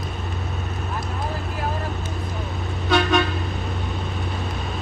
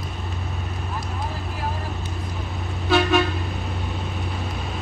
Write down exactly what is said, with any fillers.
(no speech)